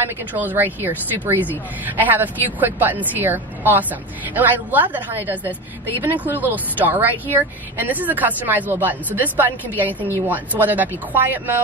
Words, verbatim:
climate control is right here, super easy. I have a few quick buttons here, awesome. And I love that Hyundai does this. They even include a little star right here, and this is a customizable button. So this button can be anything you want. So whether that be quiet mode,